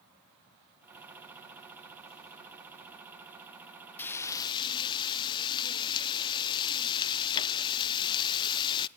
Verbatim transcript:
(no speech)